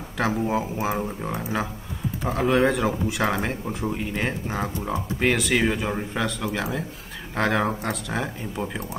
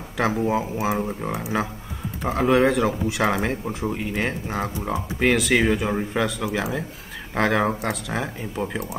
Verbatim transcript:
tempo one လို့ပဲပြောလိုက်မယ်နော်အလွယ်ပဲကျွန်တော်ပူချလိုက်မယ် control E နဲ့fiveခုလောက်ပြီးရင် save ပြီးတော့ကျွန်တော် refresh လုပ်ရမယ်ဒါကြတော့ custom import ဖြစ်သွား